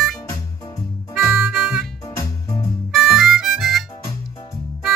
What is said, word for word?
(no speech)